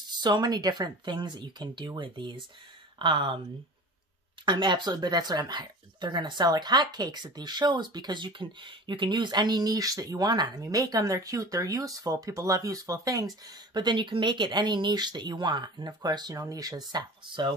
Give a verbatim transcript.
so many different things that you can do with these. Um, I'm absolutely, but that's what I'm, they're going to sell like hotcakes at these shows because you can, you can use any niche that you want on them. You make them, they're cute, they're useful. People love useful things, but then you can make it any niche that you want. And of course, you know, niches sell. So